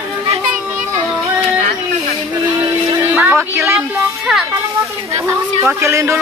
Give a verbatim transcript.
Wakilin, wakilin dulu.